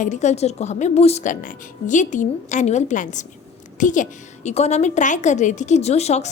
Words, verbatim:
Agriculture को हमें boost करना है, ये तीन एनुअल प्लान्स में। ठीक है, इकोनॉमी ट्राई कर रही थी कि जो शॉक्स